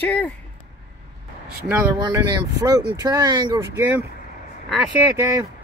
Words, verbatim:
Here. It's another one of them floating triangles, Jim. I see it, Dave.